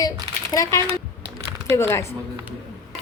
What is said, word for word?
ह्याला काय म्हणतात हे बघा.